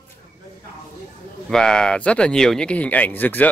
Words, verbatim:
và rất là nhiều những cái hình ảnh rực rỡ